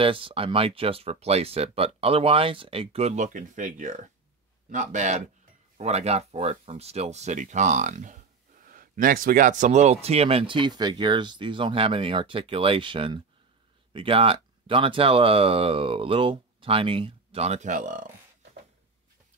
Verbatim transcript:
this, I might just replace it. But otherwise, a good looking figure. Not bad for what I got for it from Steel City Con. Next, we got some little T M N T figures. These don't have any articulation. We got Donatello. Little, tiny Donatello.